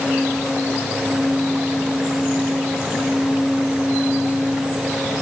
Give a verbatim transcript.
(no speech)